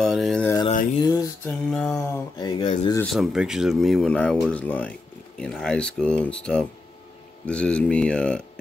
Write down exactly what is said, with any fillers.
that I used to know. Hey guys, this is some pictures of me when I was like in high school and stuff. This is me uh